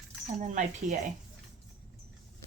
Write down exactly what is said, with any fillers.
and then my P A.